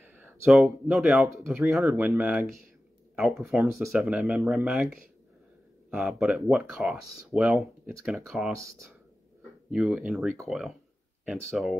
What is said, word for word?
So no doubt the three hundred Win Mag outperforms the seven millimeter R E M mag, uh, but at what cost? Well, it's going to cost you in recoil. And so